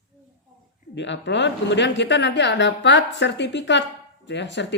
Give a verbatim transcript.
Di-upload, kemudian kita nanti dapat sertifikat ya, sertifikat